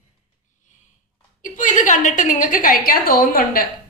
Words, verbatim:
ഇപ്പൊ ഇത് കണ്ടിട്ട് നിങ്ങൾക്ക് കഴിക്കാൻ തോന്നുന്നുണ്ട്.